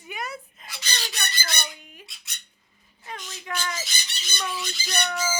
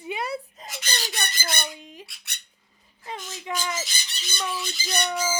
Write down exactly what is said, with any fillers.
Yes, and we got Polly, and we got Mojo.